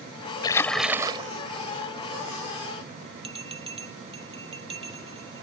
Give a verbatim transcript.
(no speech)